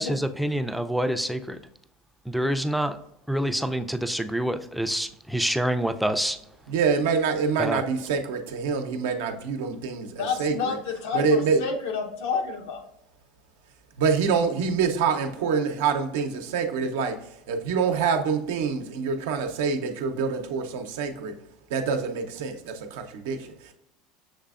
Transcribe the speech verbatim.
his opinion of what is sacred. There is not really something to disagree with. It's, he's sharing with us. Yeah, it might not it might uh, not be sacred to him. He might not view them things as sacred. That's not the type but it of may, sacred I'm talking about. But he don't he missed how important how them things are sacred. It's like if you don't have them things and you're trying to say that you're building towards some sacred, that doesn't make sense. That's a contradiction.